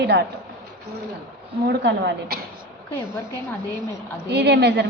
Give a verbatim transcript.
Dot మూడు కలవాలి. ఎవరికైనా అదే అదే ఇదే మెజర్మెంట్.